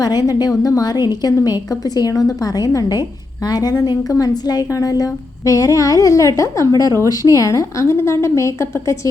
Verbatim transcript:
പറയുന്നുണ്ടേ ഒന്ന് മാറി എനിക്കൊന്ന് മേക്കപ്പ് ചെയ്യണമെന്ന് പറയുന്നുണ്ടേ. ആരാന്ന് നിങ്ങൾക്ക് മനസ്സിലായി കാണുമല്ലോ. വേറെ ആരുമല്ല കേട്ടോ, നമ്മുടെ റോഷിനിയാണ്. അങ്ങനെ നമ്മുടെ മേക്കപ്പ് ഒക്കെ